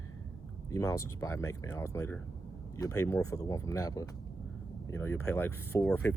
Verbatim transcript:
you might also just buy a Make Me alternator. You'll pay more for the one from Napa. You know, you'll pay like four fifty